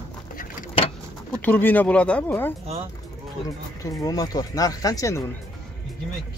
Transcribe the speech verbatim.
Bu turbina bo'ladi-a bu, ha? Ha. Turbo motor. Narxi qancha endi buni? yigirma ikki.